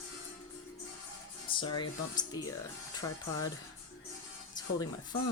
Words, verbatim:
Sorry, I bumped the uh, tripod. It's holding my phone.